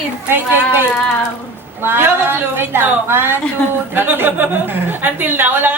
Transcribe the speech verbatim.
Wait, wait, wait. Wow. Wait lang. One, two, three. Until na, wala